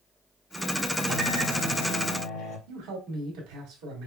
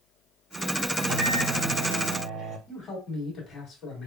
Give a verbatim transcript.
You help me to pass for a man.